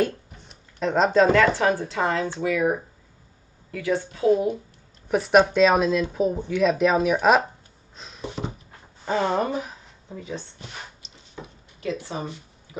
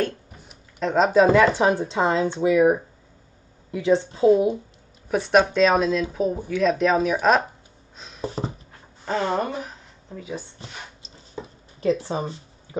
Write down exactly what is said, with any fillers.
I've done that tons of times where you just pull, put stuff down, and then pull what you have down there up. Um, let me just get some